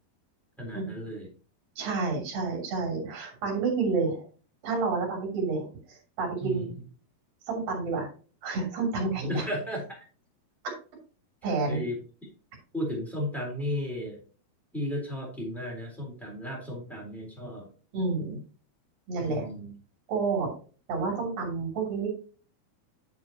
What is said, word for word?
ขนาดนั้นเลยใช่ใช่ใช่ปาไม่กินเลย ถ้ารอแล้วปาไม่กินเลยปาไปกินส้มตำดีกว่าส้มตำไก่ย่างแทนพูดถึงส้มตำนี่พี่ก็ชอบกินมากนะส้มตำลาบส้มตำเนี่ยชอบ อืมนั่นแหละก็แต่ว่าส้มตำพวกนี้